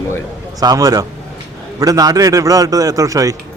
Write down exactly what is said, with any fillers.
സാമൂരോ? ഇവിടെ നാട്ടിലായിട്ട് ഇവിടെ എത്ര വർഷമായി?